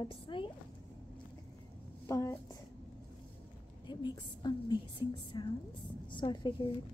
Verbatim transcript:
website, but it makes amazing sounds, so I figured